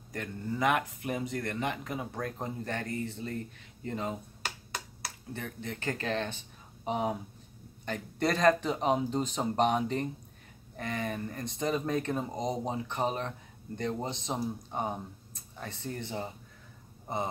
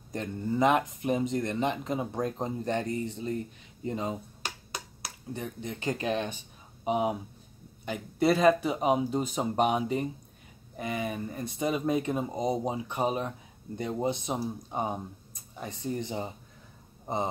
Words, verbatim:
They're not flimsy. They're not gonna break on you that easily. You know, they're they're kick-ass. Um, I did have to um do some bonding, and instead of making them all one color, there was some um I see is a